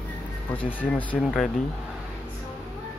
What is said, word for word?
Posisi mesin ready.